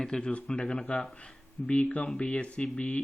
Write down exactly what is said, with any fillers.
అయితే చూసుకుంటే కనుక బీకామ్, బీఎస్సీ, బీ